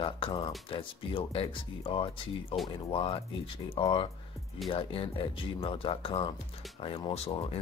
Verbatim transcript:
dot com. That's B O X E R T O N Y H A R V I N at gmail dot com. I am also on